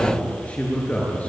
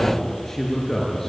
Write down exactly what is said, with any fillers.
she looked up and